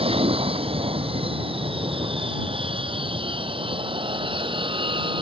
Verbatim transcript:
(no speech)